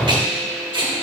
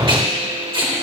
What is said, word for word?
(no speech)